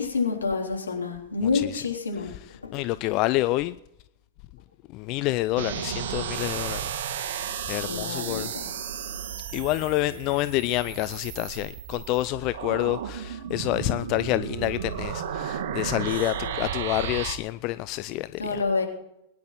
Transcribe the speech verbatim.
Muchísimo toda esa zona. Muchísimo. Muchísimo. No, y lo que vale hoy, miles de dólares, cientos de miles de dólares. Es hermoso por... Igual no, le, no vendería mi casa si estás ahí. Con todos esos recuerdos, eso, esa nostalgia linda que tenés de salir a tu, a tu barrio siempre, no sé si vendería. No lo ve.